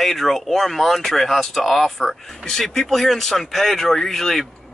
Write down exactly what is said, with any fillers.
Pedro or Monterey has to offer. You see, people here in San Pedro are usually